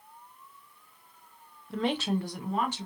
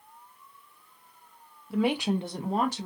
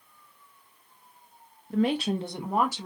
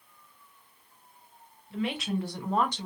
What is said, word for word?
The matron doesn't want to